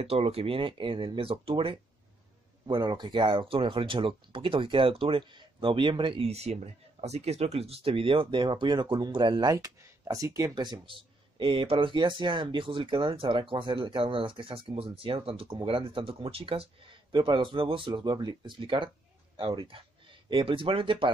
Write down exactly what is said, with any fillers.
todo lo que viene en el mes de octubre. Bueno, lo que queda de octubre, mejor dicho, lo poquito que queda de octubre, noviembre y diciembre. Así que espero que les guste este video, de apoyarlo con un gran like. Así que empecemos. Eh, para los que ya sean viejos del canal, sabrán cómo hacer cada una de las cajas que hemos enseñado, tanto como grandes, tanto como chicas. Pero para los nuevos se los voy a explicar ahorita. Eh, principalmente para